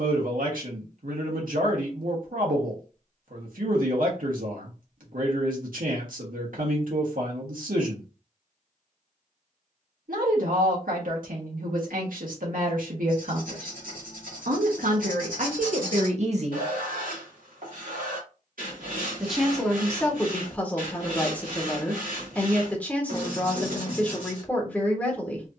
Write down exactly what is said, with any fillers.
mode of election rendered a majority more probable, for the fewer the electors are, the greater is the chance of their coming to a final decision. "Not at all," cried D'Artagnan, who was anxious the matter should be accomplished. "On the contrary, I think it very easy. The chancellor himself would be puzzled how to write such a letter, and yet the chancellor draws up an official report very readily.